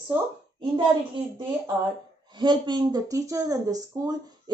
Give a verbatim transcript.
So indirectly they are helping the teachers and the school